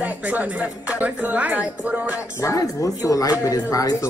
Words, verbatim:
Why is Wolf so light but his body so